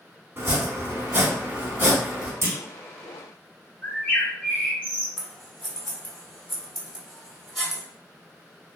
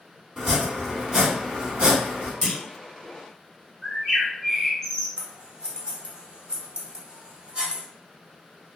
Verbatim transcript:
(no speech)